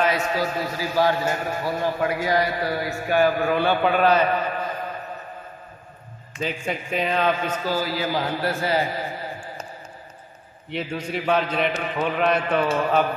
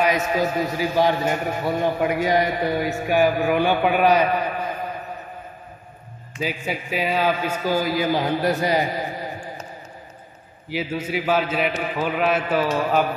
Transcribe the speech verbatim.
इसको दूसरी बार जनरेटर खोलना पड़ गया है तो इसका अब रोना पड़ रहा है। देख सकते हैं आप इसको, ये मुहंदिस है, ये दूसरी बार जनरेटर खोल रहा है तो अब